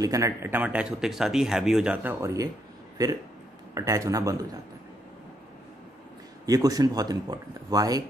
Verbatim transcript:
Silicon atom attach होते के साथ ही हैवी हो जाता है और ये फिर अटैच होना बंद हो जाता है। ये क्वेश्चन बहुत इंपॉर्टेंट है। वाई